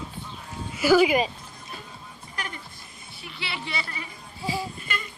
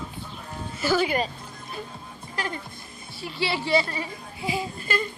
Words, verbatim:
Look at it. She can't get it.